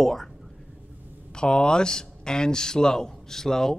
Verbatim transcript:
four. Pause and slow. Slow.